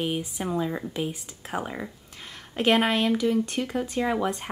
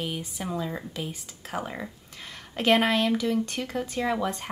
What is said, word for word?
a similar based color. Again, I am doing two coats here. I was